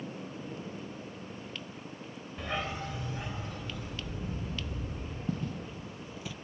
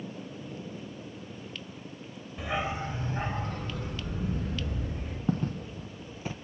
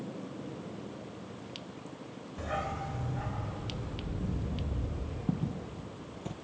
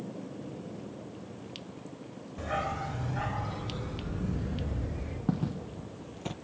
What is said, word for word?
(no speech)